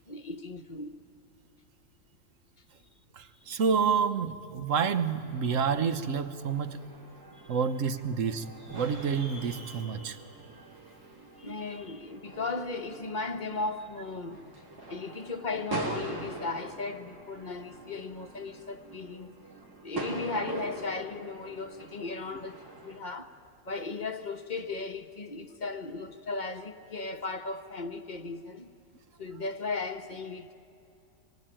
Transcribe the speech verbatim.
eating too. So, um, why Biharis love so much about this dish? What is there in this so much? Um, because it reminds them of um, Litti Chokha is not only this. I said before, na, this the emotion is a feelings. Every Bihari has childhood memory of sitting around the chulha while elders roasted. uh, It is it's a nostalgic uh, part of family tradition. So that's why I am saying it.